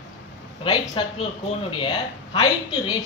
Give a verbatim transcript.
right circular கோனுடைய height ratio